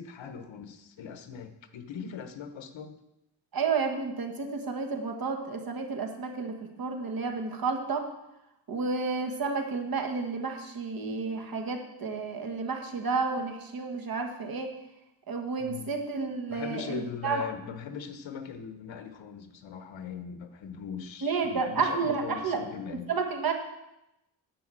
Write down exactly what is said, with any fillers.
حاجة خالص، الأسماك، أنت ليكي في الأسماك أصلا؟ ايوه يا ابني، انت نسيت صينيه البطاط، صينيه الاسماك اللي في الفرن اللي هي بالخلطه، وسمك المقلي اللي محشي حاجات، آه، اللي محشي ده ونحشيه ومش عارفه ايه. مم. ونسيت ال- ما بحبش ال... البتاع. ما بحبش السمك المقلي خالص بصراحة، يعني ما بحبوش، ليه؟ ما ده بحبش احلى أكله خالص احلى السمك المقلي. السمك المقلي.